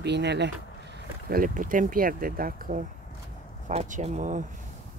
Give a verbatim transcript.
binele, că le putem pierde dacă facem